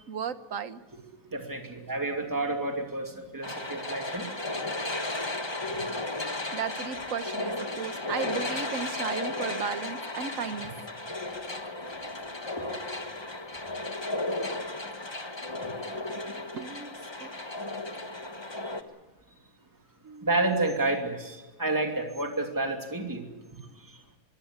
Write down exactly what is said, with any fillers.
Worthwhile. Definitely. Have you ever thought about your personal philosophy of life then? That's a deep question, I suppose. I believe in striving for balance and kindness. Balance and kindness. I like that. What does balance mean to you?